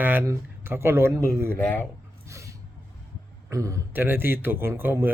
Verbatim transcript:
านเขาก็ล้นมืออยู่แล้วเจ้าหน้าที่ตรวจคนเข้าเมือง